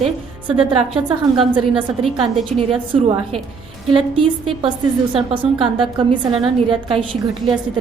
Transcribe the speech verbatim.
सध्या द्राक्षाचा हंगाम जरी नसला तरी कांद्याची निर्यात सुरू आहे। गेल्या तीस ते पस्तीस दिवसांपासून कांदा कमी झाल्यानं निर्यात काहीशी घटली असली